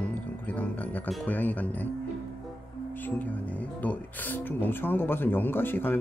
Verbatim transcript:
동그리당당 약간 고양이 같네. 신기하네. 너 좀 멍청한 거 봐서 연가시 가면